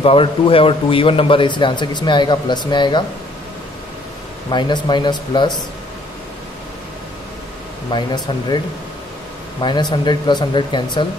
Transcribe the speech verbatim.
Power to है और to even number है, इसलिए आंसर किस में आएगा, प्लस में आएगा। Minus minus plus minus hundred, minus hundred plus hundred cancel,